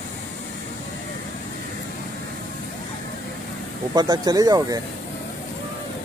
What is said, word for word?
ऊपर तक चले जाओगे?